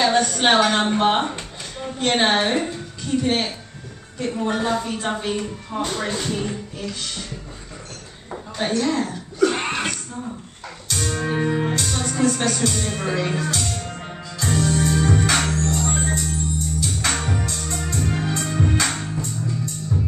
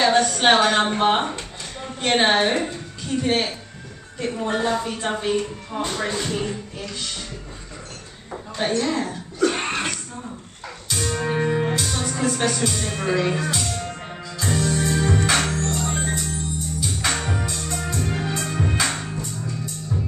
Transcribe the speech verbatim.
A slower number, you know, keeping it a bit more lovey-dovey, heartbreaky-ish. But yeah, start. This one's called Special Delivery.